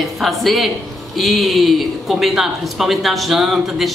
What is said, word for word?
Fazer e comer na, principalmente na janta, deixar